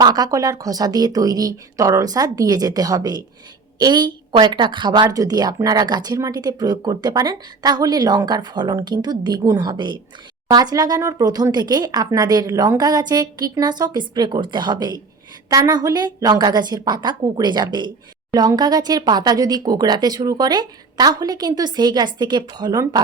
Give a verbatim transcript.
পাকা কলার খোসা দিয়ে তৈরি তরল সার দিয়ে যেতে হবে। এই কয়েকটা খাবার যদি আপনারা গাছের মাটিতে প্রয়োগ করতে পারেন তাহলে লঙ্কার ফলন কিন্তু দ্বিগুণ হবে। গাছ লাগানোর প্রথম থেকে আপনাদের লঙ্কা গাছে কীটনাশক স্প্রে করতে হবে, তা না হলে লঙ্কা গাছের পাতা কুঁকড়ে যাবে। লঙ্কা গাছের পাতা যদি কুঁকড়াতে শুরু করে তাহলে কিন্তু সেই গাছ থেকে ফলন পাবে